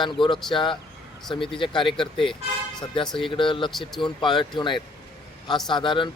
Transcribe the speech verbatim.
गोरक्षा समितीचे कार्यकर्ते सध्या सगळीकडे लक्ष ठेवून पाळत ठेवून आहेत. आज साधारण